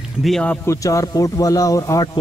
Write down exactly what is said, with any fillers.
भी आपको चार पोर्ट वाला और आठ